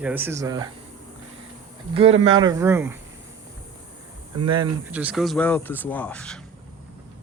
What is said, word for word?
Yeah, this is a good amount of room. And then it just goes well with this loft.